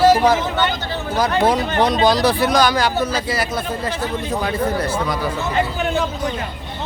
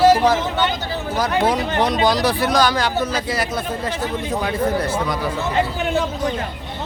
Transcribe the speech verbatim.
তোমার তোমার phone phone বন্ধ ছিল, আমি আব্দুল্লাহকে একলা চলে আসতে বলেছি, বাড়ি চলে আসতে মাদ্রাসা থেকে।